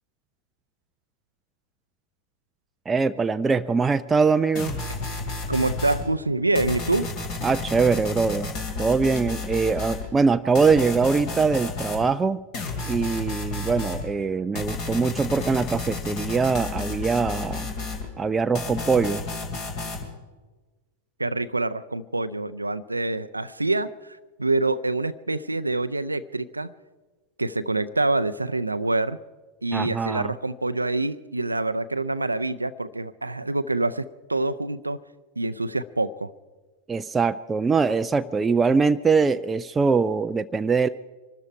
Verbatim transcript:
Épale, Andrés, ¿cómo has estado, amigo? ¿Cómo estás, Cusi? Bien, ¿y tú? Ah, chévere, brother. Todo bien. Eh, ah, bueno, acabo de llegar ahorita del trabajo y bueno, eh, me gustó mucho porque en la cafetería había, había arroz con pollo. Qué rico el arroz con pollo. Yo antes hacía, pero en una especie de olla eléctrica que se conectaba de esa Reynaware y hacía el arroz Ajá. con pollo ahí y la verdad que era una maravilla porque es algo que lo haces todo junto y ensucias poco. Exacto, no, exacto. Igualmente eso depende